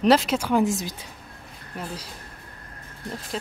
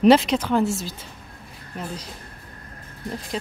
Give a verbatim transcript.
neuf quatre-vingt-dix-huit. Regardez. neuf